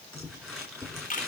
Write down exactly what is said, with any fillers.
(no speech)